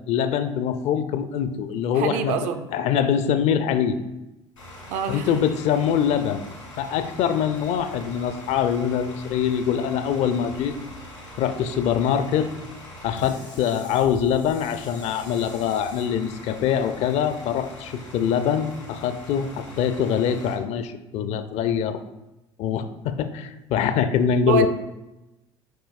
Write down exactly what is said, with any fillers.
اللبن بمفهومكم انتم اللي هو حليب احنا اظن. احنا بنسميه الحليب، اه انتم بتسموه اللبن. فاكثر من واحد من اصحابي من المصريين يقول انا اول ما جيت رحت السوبر ماركت اخذت عاوز لبن عشان اعمل ابغى اعمل لي نسكافيه او كذا، فرحت شفت اللبن اخذته حطيته غليته على الماء شفته لا تغير و... فاحنا كنا هو نقول له